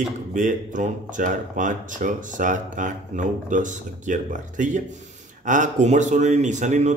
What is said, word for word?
एक बे त्रण चार पांच छ सात आठ नौ दस अगियार बार थई गया। आ कोमल स्वरोनी निशानी